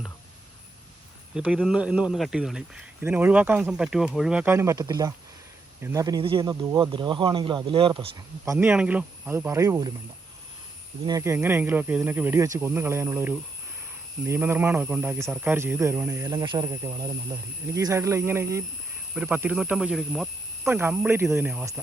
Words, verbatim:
ഉണ്ടോ? ഇതിപ്പോൾ ഇതിന്ന് ഇന്ന് വന്ന് കട്ട് ചെയ്ത് കളയും. ഇതിനെ ഒഴിവാക്കാൻ പറ്റുമോ? ഒഴിവാക്കാനും പറ്റത്തില്ല. എന്നാൽ പിന്നെ ഇത് ചെയ്യുന്ന ദ്രോഹ ദ്രോഹമാണെങ്കിലോ അതിലേറെ പ്രശ്നം. പന്നിയാണെങ്കിലോ അത് പറയുക പോലും വേണ്ട. ഇതിനെയൊക്കെ എങ്ങനെയെങ്കിലുമൊക്കെ ഇതിനൊക്കെ വെടിവെച്ച് കൊന്നു കളയാനുള്ളൊരു നിയമനിർമ്മാണമൊക്കെ ഉണ്ടാക്കി സർക്കാർ ചെയ്തു തരുവാണെങ്കിൽ ഏലം കർഷകർക്കൊക്കെ വളരെ നല്ലതായിരിക്കും. എനിക്ക് ഈ സൈഡിൽ ഇങ്ങനെ ഈ ഒരു പത്തിരുന്നൂറ്റമ്പത് ചെടിക്ക് മൊത്തം കംപ്ലീറ്റ് ചെയ്തതിൻ്റെ അവസ്ഥ.